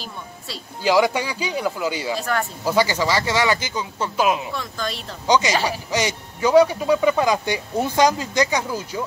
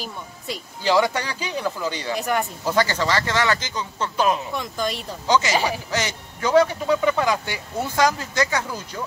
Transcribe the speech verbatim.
Sí. Y ahora están aquí en la Florida. Eso es así. O sea que se van a quedar aquí con, con todo. Con todito. Ok, eh, yo veo que tú me preparaste un sándwich de carrucho